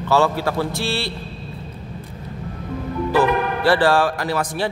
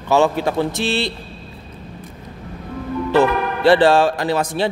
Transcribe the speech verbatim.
Kalau kita kunci, tuh dia ada animasinya